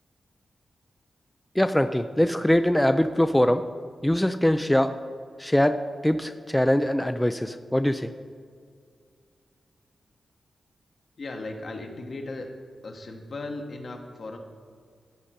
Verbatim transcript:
Yeah, Franklin, let's create an habit flow forum. Users can share, share tips, challenge, and advices. What do you say? Yeah, like I'll integrate a, a simple enough forum